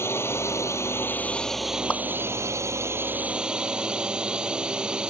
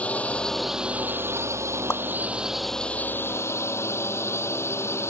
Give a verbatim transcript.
(no speech)